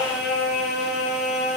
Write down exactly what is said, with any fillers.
(no speech)